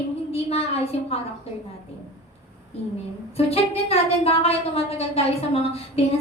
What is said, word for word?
Kung hindi maayos yung character natin. Amen. So check din natin baka kaya tumatagal tayo sa mga